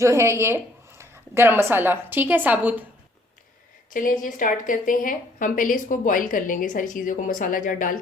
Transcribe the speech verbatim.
जो है ये गरम मसाला, ठीक है, साबुत। चलिए जी स्टार्ट करते हैं। हम पहले इसको बॉईल कर लेंगे, सारी चीज़ों को मसाला जार डाल